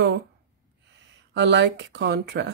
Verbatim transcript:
So I like contrast.